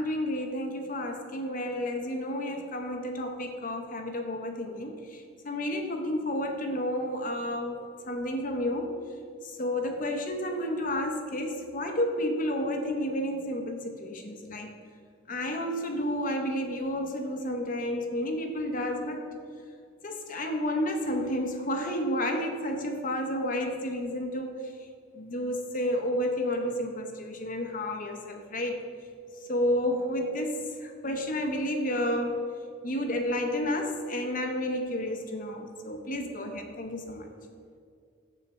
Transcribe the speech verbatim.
Doing great. Thank you for asking. Well, as you know, we have come with the topic of habit of overthinking. So I'm really looking forward to know uh, something from you. So the questions I'm going to ask is, why do people overthink even in simple situations? Like I also do. I believe you also do sometimes. Many people does, but just I wonder sometimes why why it's such a fuss or why it's the reason to do say overthink onto simple situation and harm yourself, right? So with this question, I believe uh, you would enlighten us, and I'm really curious to know. So please go ahead. Thank you so much.